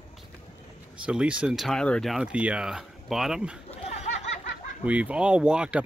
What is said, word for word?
So Lisa and Tyler are down at the uh, bottom. We've all walked up